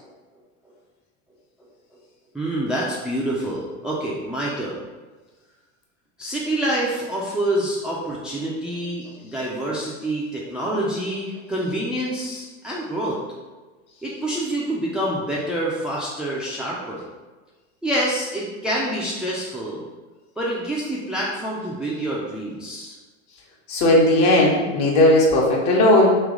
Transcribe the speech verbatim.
Hmm, that's beautiful. Okay, my turn. City life offers opportunity, diversity, technology, convenience, and growth. It pushes you to become better, faster, sharper. Yes, it can be stressful, but it gives the platform to build your dreams. So, in the end, neither is perfect alone.